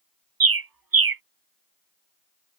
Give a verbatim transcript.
(no speech)